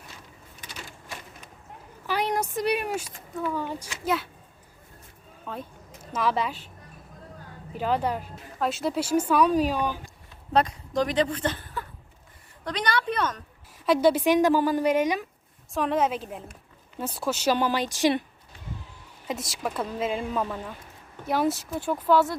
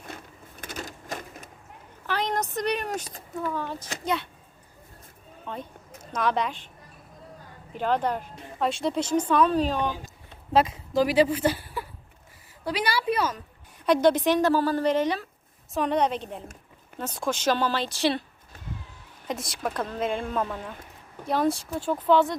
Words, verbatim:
Ay nasıl büyümüş ağaç. Gel. Ay ne haber? Birader. Ay şu da peşimi salmıyor. Bak Dobby de burada. Dobby ne yapıyorsun? Hadi Dobby senin de mamanı verelim. Sonra da eve gidelim. Nasıl koşuyor mama için? Hadi çık bakalım verelim mamanı. Yanlışlıkla çok fazla